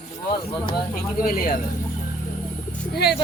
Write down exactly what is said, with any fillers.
বল বল এই কি দিবে যাবে